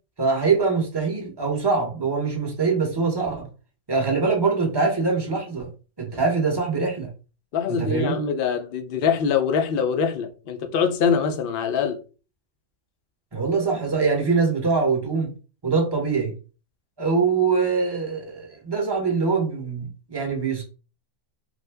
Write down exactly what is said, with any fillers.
فهيبقى مستحيل او صعب. هو مش مستحيل بس هو صعب. يعني خلي بالك برضو التعافي ده مش لحظة، التعافي ده صاحبي رحلة. انت لحظة ايه يا عم؟ فاهمني؟ ده دي, دي رحلة ورحلة ورحلة، انت بتقعد سنة مثلا على الأقل. والله صح صح، يعني في ناس بتقع وتقوم وده الطبيعي. وده صاحبي اللي هو ب- يعني